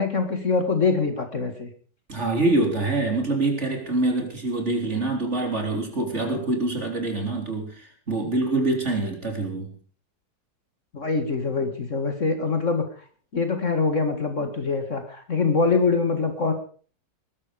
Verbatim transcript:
है कि हम किसी और को देख नहीं पाते वैसे। हाँ यही होता है, मतलब एक कैरेक्टर में अगर किसी को देख लेना तो बार बार उसको फिर अगर कोई दूसरा करेगा ना तो वो बिल्कुल भी अच्छा नहीं लगता फिर वो। वही चीज़ है, वही चीज़ है वैसे अ, मतलब ये तो खैर हो गया मतलब बहुत तुझे ऐसा। लेकिन बॉलीवुड में मतलब कौन